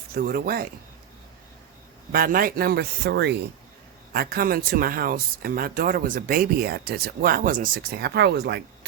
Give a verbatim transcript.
threw it away. By night number three, I come into my house, and my daughter was a baby at this. Well, I wasn't sixteen. I probably was like